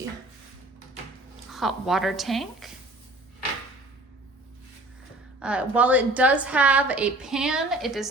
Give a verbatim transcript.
hot water tank. Uh, while it does have a pan, it does